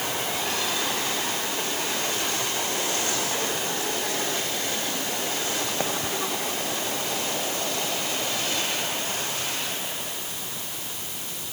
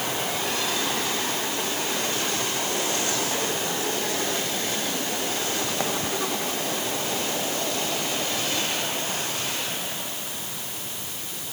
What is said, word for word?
(no speech)